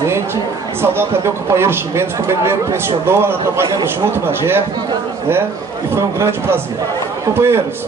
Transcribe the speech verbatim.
Saudar também o companheiro Chimenez, que o Bengueiro pressionou, ela trabalhando junto na G E F, né? E foi um grande prazer. Companheiros,